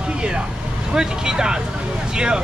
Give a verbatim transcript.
去啦，我是去打接。